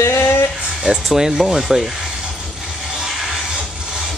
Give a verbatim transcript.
That's twin born for you.